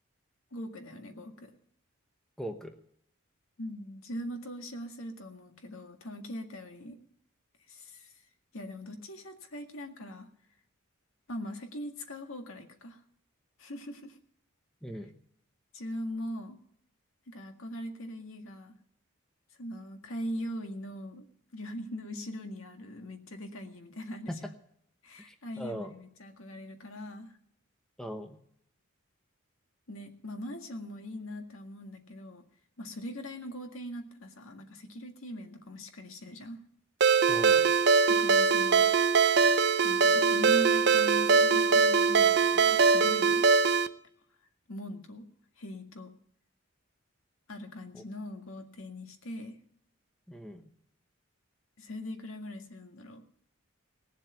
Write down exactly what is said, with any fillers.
ごおくだよね、ごおく。ごおく。うん、自分も投資はすると思うけど、多分ケイタより、すいやでもどっちにしろ使い切らんから、まあまあ先に使う方からいくか。うん。自分も、なんか憧れてる家が、その、開業医の病院の後ろにあるめっちゃでかい家みたいなのあるじゃん。ああいうのにめっうちゃ憧れるから、ん。うん。ね、まあマンションもいいなって思うんだけど、まあそれぐらいの豪邸になったらさ、なんかセキュリティ面とかもしっかりしてるじゃん。うん。だからその、なんていうの、家の外観がそこまで大事なよりも、すごい、門と塀とある感じの豪邸にして、うん。それでいくらぐらいするんだろう。